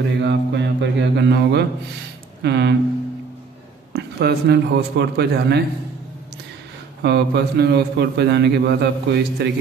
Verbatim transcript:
करेगा। आपको यहाँ पर क्या करना होगा, पर्सनल हॉटस्पॉट पर जाना है और पर्सनल हॉटस्पॉट पर जाने के बाद आपको इस तरीके